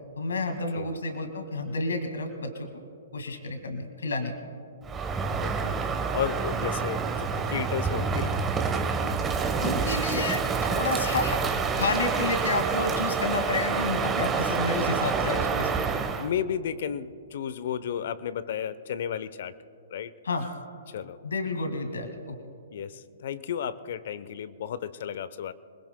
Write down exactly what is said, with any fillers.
तो मैं हरदम लोगों से बोलता हूँ कि हाँ, दलिया की तरफ बच्चों को कोशिश करें करने खिलाने की। और जैसे टीचर्स खाने-पीने की आप चूज़ करना चाहें। May be they can choose वो जो आपने बताया चने वाली चाट, राइट? हाँ, चलो, they will go to with that. Okay. Yes, thank you आपके टाइम के लिए, बहुत अच्छा लगा आपसे बात